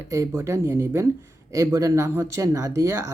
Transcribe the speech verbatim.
এই বইটা নিয়ে নেবেন। এই বইটার নাম হচ্ছে নাদিয়া